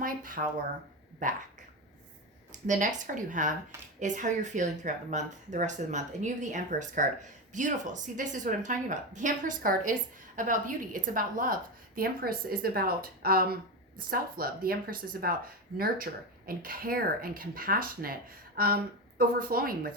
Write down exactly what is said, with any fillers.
my power back. The next card you have is how you're feeling throughout the month, the rest of the month. And you have the Empress card. Beautiful. See, this is what I'm talking about. The Empress card is about beauty. It's about love. The Empress is about um, self-love. The Empress is about nurture and care and compassionate, um, overflowing with